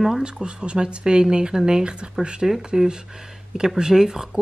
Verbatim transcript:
Man, ze kost volgens mij twee negenennegentig per stuk. Dus ik heb er zeven gekocht.